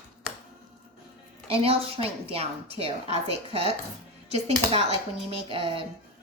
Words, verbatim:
And it'll shrink down too as it cooks. Just think about like when you make a